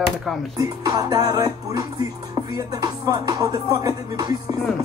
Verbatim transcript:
in the comments. Mm.